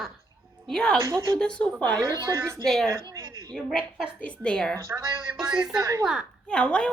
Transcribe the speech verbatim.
Yeah, go to the sofa. Your food is there. Your breakfast is there. Sana yung iba It's the sofa. Yeah, why